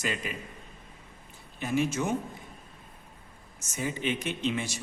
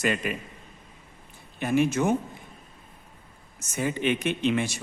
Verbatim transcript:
set है, यानी जो सेट ए के इमेज